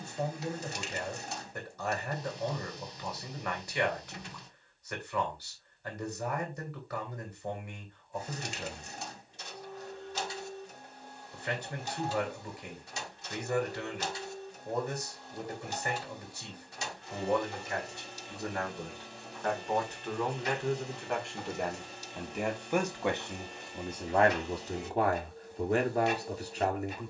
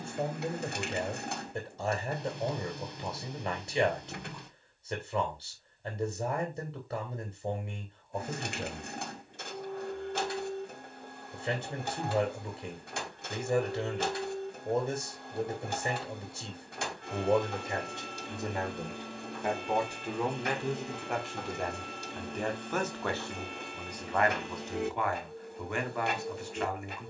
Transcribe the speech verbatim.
London the hotel that I had the honor of passing the night here, Duke," said Franz, "and desired them to come and inform me of his return." The Frenchman threw her a bouquet. Teresa returned it. All this with the consent of the chief, who was in the carriage. Cousin Albert had brought Jerome letters of introduction to them, and their first question on his arrival was to inquire the whereabouts of his traveling companion.